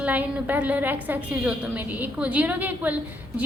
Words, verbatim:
line parallel x axis हो तो मेरी इक्वल जीरो के इक्वल